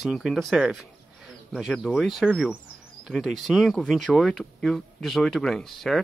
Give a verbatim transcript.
cinco ainda serve. Na G dois serviu trinta e cinco, vinte e oito e o dezoito grains, certo?